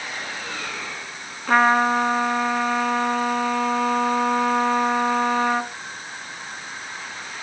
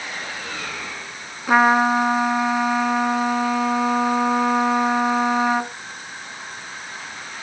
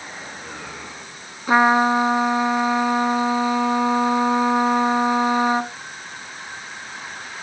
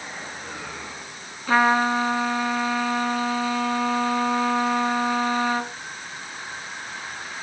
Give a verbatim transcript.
(no speech)